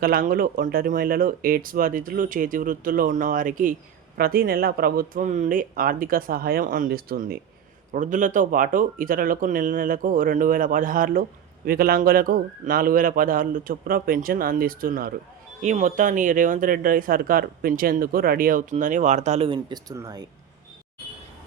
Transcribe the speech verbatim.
వికలాంగులు, ఒంటరి మహిళలు, ఎయిడ్స్ బాధితులు, చేతి వృత్తుల్లో ఉన్నవారికి ప్రతి నెల ప్రభుత్వం నుండి ఆర్థిక సహాయం అందిస్తుంది. వృద్ధులతో పాటు ఇతరులకు నెల నెలకు రెండు వేల పదహారులు, వికలాంగులకు నాలుగు వేల పదహారులు చొప్పున పెన్షన్ అందిస్తున్నారు. ఈ మొత్తాన్ని రేవంత్ రెడ్డి సర్కార్ పెంచేందుకు రెడీ అవుతుందని వార్తలు వినిపిస్తున్నాయి.